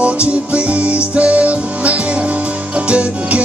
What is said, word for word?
Won't you please tell the man I didn't care?